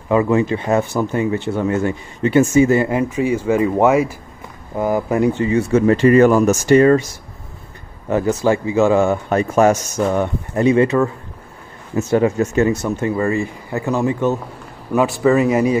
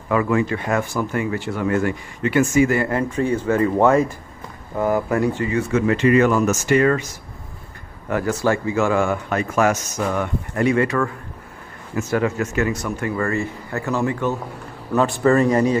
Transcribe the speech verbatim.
are going to have something which is amazing. You can see the entry is very wide. Uh, planning to use good material on the stairs, uh, just like we got a high-class uh, elevator instead of just getting something very economical. We're not sparing any